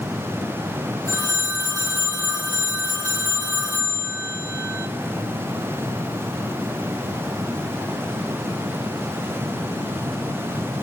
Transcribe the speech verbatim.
(no speech)